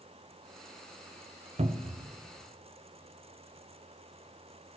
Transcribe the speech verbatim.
(no speech)